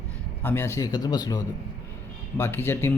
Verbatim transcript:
आम्ही असे एकत्र बसलो होतो. बाकीच्या टीम